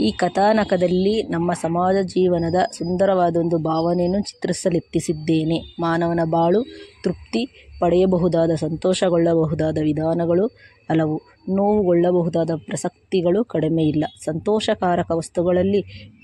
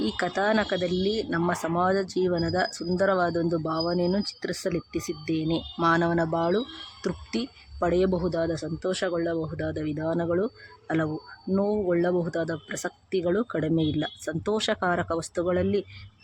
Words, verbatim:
ಈ ಕಥಾನಕದಲ್ಲಿ ನಮ್ಮ ಸಮಾಜ ಜೀವನದ ಸುಂದರವಾದೊಂದು ಭಾವನೆಯನ್ನು ಚಿತ್ರಿಸಲೆತ್ನಿಸಿದ್ದೇನೆ. ಮಾನವನ ಬಾಳು, ತೃಪ್ತಿ ಪಡೆಯಬಹುದಾದ, ಸಂತೋಷಗೊಳ್ಳಬಹುದಾದ ವಿಧಾನಗಳು ಹಲವು. ನೋವುಗೊಳ್ಳಬಹುದಾದ ಪ್ರಸಕ್ತಿಗಳು ಕಡಿಮೆ ಇಲ್ಲ. ಸಂತೋಷಕಾರಕ ವಸ್ತುಗಳಲ್ಲಿ